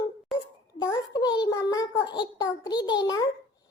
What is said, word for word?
दोस्त दोस्त मेरी मम्मा को एक टोकरी देना,